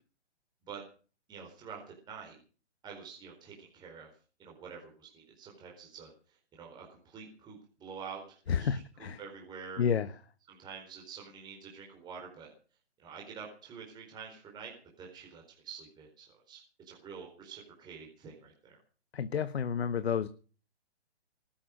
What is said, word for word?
But, you know, throughout the night, I was, you know, taking care of, you know, whatever was needed. Sometimes it's a, you know, a complete poop blowout. There's just poop everywhere. Yeah. Sometimes it's somebody needs a drink of water, but you know, I get up two or three times per night, but then she lets me sleep in. So it's it's a real reciprocating thing right there. I definitely remember those